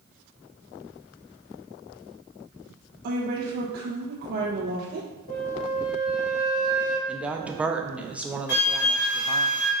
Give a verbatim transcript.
Are you ready for a coup requiring a lofty? And Doctor Burton is one of the foremost divines.